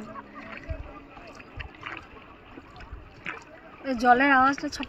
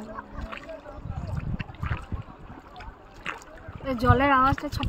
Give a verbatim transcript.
জলের আওয়াজটা